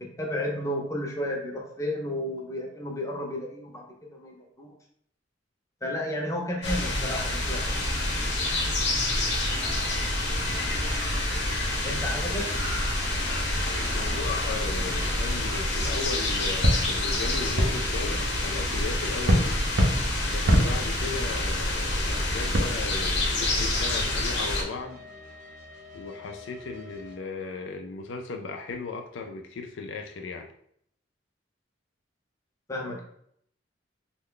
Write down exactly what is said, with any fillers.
بتتابع ابنه كل شويه بيروح فين، وكأنه بيقرب يلاقيه وبعد كده ما يلاقيهوش. فلا يعني هو كان حلو بصراحه، مش وحش. انت عجبك؟ والله آه، كان في الأول اللي جنب الجيم شوية على بداية الأول، بس بعد كده جت بقى الست ساعة سريعة ورا بعض، وحسيت إن ال- المسلسل بقى حلو أكتر بكتير في الآخر يعني. فاهمك.